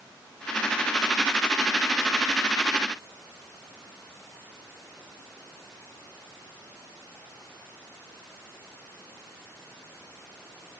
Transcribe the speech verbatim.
(no speech)